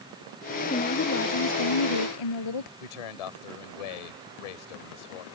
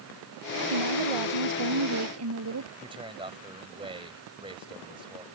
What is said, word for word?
The man in black and his family leave, and the little... We turned off the way Ray stood in the sport.